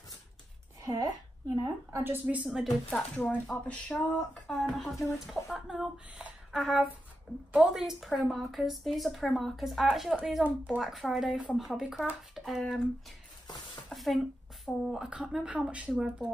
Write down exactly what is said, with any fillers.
here, you know. I just recently did that drawing of a shark and I have nowhere to put that now. I have all these pro markers. These are pro markers. I actually got these on Black Friday from Hobbycraft. Um, I think for, I can't remember how much they were, but